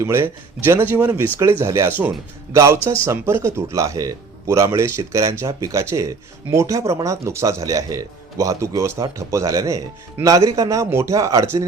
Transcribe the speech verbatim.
मुळे जनजीवन विस्कळीत झाले असून गावचा संपर्क तुटला आहे। पुरामुळे शेतकऱ्यांच्या पिकाचे मोठ्या प्रमाणात नुकसान झाले आहे। वाहतूक व्यवस्था ठप्प झाल्याने नागरिकांना मोठ्या अडचणी